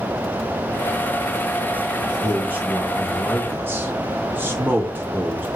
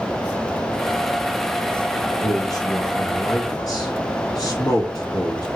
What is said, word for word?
Those were unlike us, smoked those